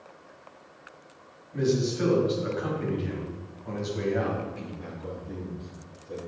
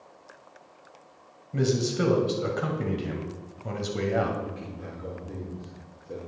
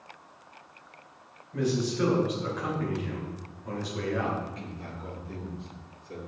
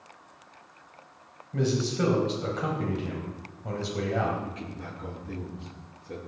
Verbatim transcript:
Missus Phillips accompanied him on his way out. Qui m'accordez, vous êtes